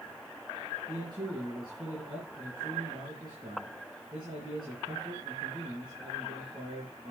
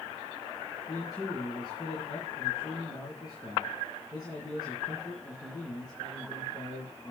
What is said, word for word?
E two E was fitted up in a trim nautical style. His ideas of comfort and convenience identified